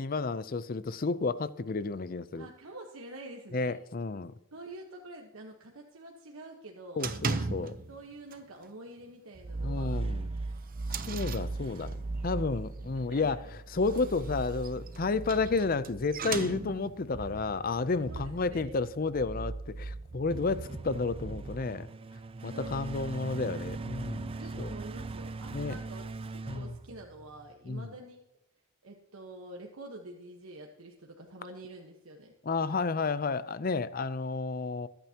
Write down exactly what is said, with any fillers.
今の話をするとすごく分かってくれるような気がすあ、る。かもしれないですね。ね、うん。そういうところで、あの、形は違うけど、そうそうそそういうなんか思い入れみたいなう。のは、うん。そうだ、そうだ。多分、うん、いや、そういうことさ、あのタイパだけじゃなくて絶対いると思ってたから、あ、でも考えてみたらそうだよなって、これどうやって作ったんだろうと思うとね、また感動ものだよね。うん、いると思いそますよ。あう。となんかね。私結構好きなのは、いまだうん。に、えっと、レコードで ディージェー やってる人とかたまにいるんですよね。あ、はいはいはい。あね、あのー